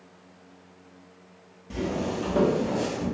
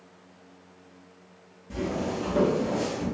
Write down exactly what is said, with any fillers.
(no speech)